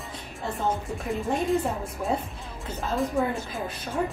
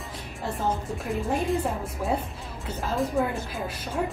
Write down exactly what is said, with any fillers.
as all of the pretty ladies I was with, because I was wearing a pair of shorts